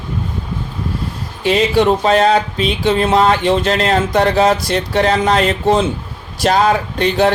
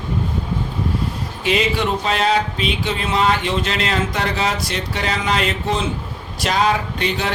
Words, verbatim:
एक रुपयात पीक विमा योजनेअंतर्गत शेतकऱ्यांना एकूण चार ट्रिगर